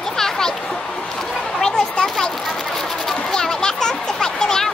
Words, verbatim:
Just have like regular stuff, like yeah, like that stuff, just like fill it out.